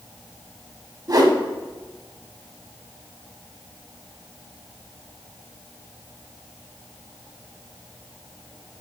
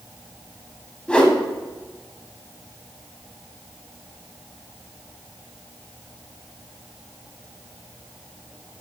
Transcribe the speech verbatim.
(no speech)